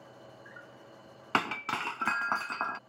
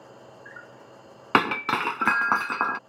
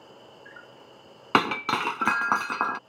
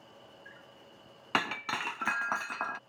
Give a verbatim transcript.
(no speech)